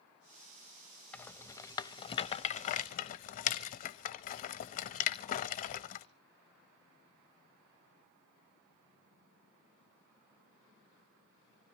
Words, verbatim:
(no speech)